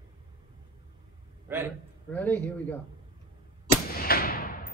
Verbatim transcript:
Ready? Ready? Here we go.